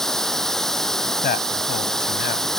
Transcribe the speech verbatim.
that will hold to now.